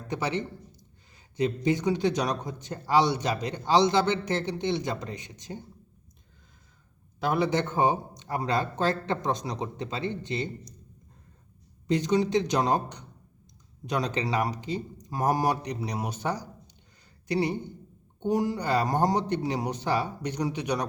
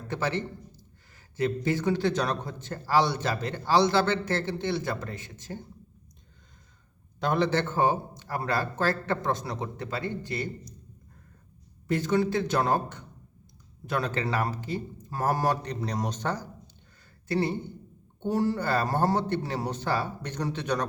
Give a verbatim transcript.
রাখতে পারি যে বীজগণিতের জনক হচ্ছে আল জাবের। আল জাবের থেকে কিন্তু এল জাবের এসেছে। তাহলে দেখো আমরা কয়েকটা প্রশ্ন করতে পারি যে বীজগণিতের জনক জনকের নাম কি? মোহাম্মদ ইবনে মুসা। তিনি কোন মোহাম্মদ ইবনে মুসা বীজগণিতের জনক